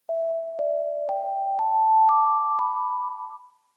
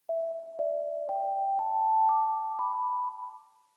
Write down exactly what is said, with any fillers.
(no speech)